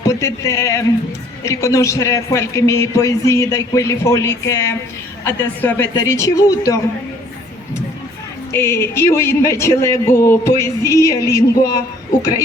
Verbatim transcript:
Potete riconoscere qualche mie poesie dai quelli fogli che adesso avete ricevuto. E io invece leggo poesia, lingua ucraina.